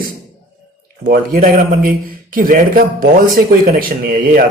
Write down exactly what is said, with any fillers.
ball, ये diagram बन गई कि रेड का बॉल से कोई कनेक्शन नहीं है, ये याद